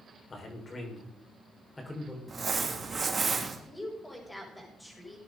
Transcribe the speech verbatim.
I hadn't dreamed. I couldn't believe it. You point out that tree